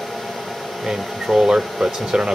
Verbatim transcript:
main controller, but since I don't have